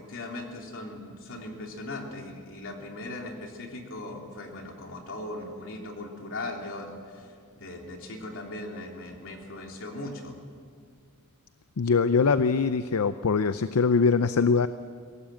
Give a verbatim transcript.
Efectivamente son, son impresionantes y, y la primera en específico fue, bueno, como todo un, un hito cultural. Yo de, de chico también me, me influenció mucho. Yo, yo la vi y dije, oh por Dios, yo quiero vivir en ese lugar.